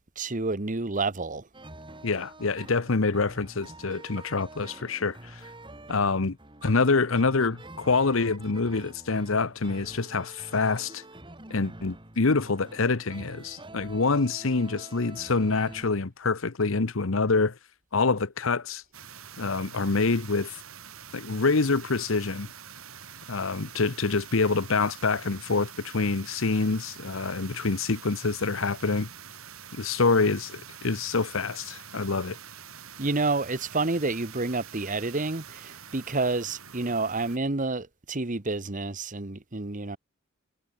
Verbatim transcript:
to a new level. Yeah, yeah, it definitely made references to, to Metropolis for sure. Um, another another quality of the movie that stands out to me is just how fast and beautiful the editing is. Like, one scene just leads so naturally and perfectly into another. All of the cuts um, are made with like razor precision um, to, to just be able to bounce back and forth between scenes uh, and between sequences that are happening. The story is is so fast. I love it. You know, it's funny that you bring up the editing because, you know, I'm in the T V business and, and you know,